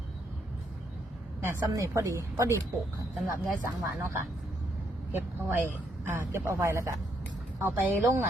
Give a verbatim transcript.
เนี่ยซ้ำนี่พอดีพอดีปลูกสำหรับยายสังหวานเนาะค่ะเก็บเอาไว้อ่าเก็บเอาไว้แล้วก็เอาไปลง